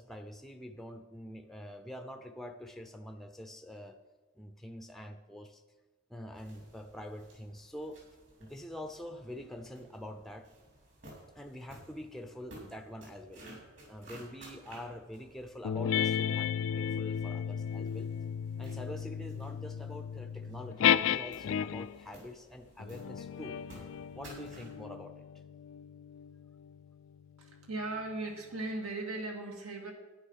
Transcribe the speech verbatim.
privacy. We don't ne- uh, we are not required to share someone else's uh, mm, things and posts uh, and uh, private things. So this is also very concerned about that, and we have to be careful that one as well. Uh, when we are very careful about us, so we have to be careful for others as well. And cybersecurity is not just about uh, technology; it is also about habits and awareness too. What do you think more about it? Yeah, you explained very well about cyber